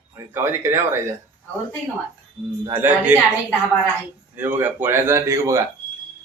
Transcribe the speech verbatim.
कवाची कधी आवरायच्या आवरतय ना झाल्या दहा बारा आहे. हे बघा पोळ्याचा ढीग बघा